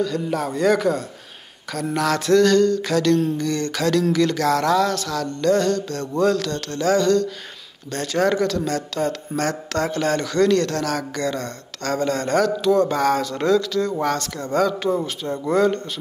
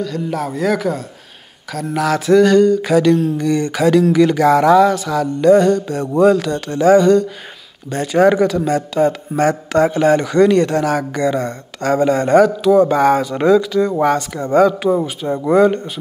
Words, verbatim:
ህላዌከ ከናትህ ከድንግል ጋራ ሳለህ በጎል ተጥለህ በጨርቅ መጠቅለልህን የተናገረ ጠብለለቶ በአጽርቅት ዋስከበቶ ውስተ ጎል